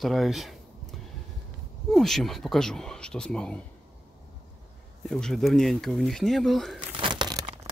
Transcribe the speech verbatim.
Стараюсь. В общем, покажу, что смогу. Я уже давненько у них не был.